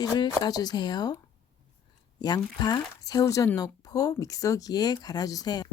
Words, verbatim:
실을 까주세요. 양파, 새우젓 넣고 믹서기에 갈아주세요.